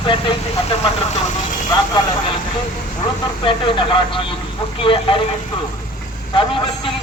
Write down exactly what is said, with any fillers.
பேட்டை சட்டமன்ற தொகுதி வாக்காளர்களுக்கு உளுந்தூர்பேட்டை நகராட்சியின் முக்கிய அறிவிப்பு. சமீபத்தில்